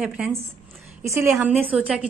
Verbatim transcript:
friends, इसीलिए हमने सोचा कि